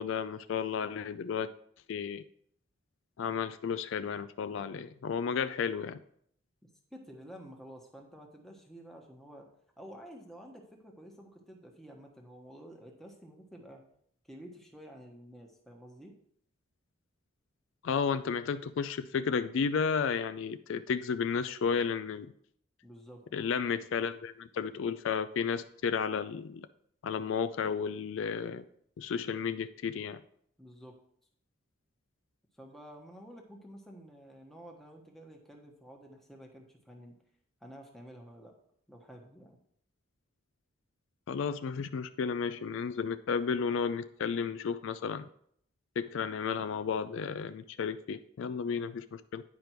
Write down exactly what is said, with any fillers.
ده ما شاء الله عليه دلوقتي عمل فلوس حلوة يعني، ما شاء الله عليه، هو مجال حلو يعني. بس كتر لما خلاص فانت ما تبداش فيه بقى عشان هو، او عايز لو عندك فكره كويسه ممكن تبدا فيه عامه. هو موضوع انت بس المفروض تبقى كريتيف شويه عن الناس، فاهم قصدي؟ اه، وانت محتاج تخش بفكرة جديدة يعني ت- تجذب الناس شوية، لأن بالظبط. لمت فعلا زي ما انت بتقول، ففي ناس كتير على ال... على المواقع وال... والسوشيال ميديا كتير يعني. بالظبط. فبقى ما انا بقول لك ممكن مثلا آه، نقعد انا وانت كده نتكلم في عقد نحسبها كده نشوف هن... هنعرف نعملها ولا لا، لو حابب يعني. خلاص مفيش مشكلة، ماشي، ننزل نتقابل ونقعد نتكلم نشوف مثلا فكرة نعملها مع بعض، آه، نتشارك فيها، يلا بينا، مفيش مشكلة.